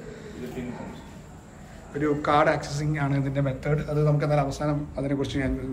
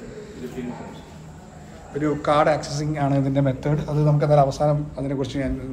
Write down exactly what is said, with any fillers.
ഒരു card accessing ആണ് ഇതിൻ്റെ മെത്തേഡ്. അത് നമുക്ക് എന്തായാലും അവസാനം അതിനെക്കുറിച്ച് ഞാൻ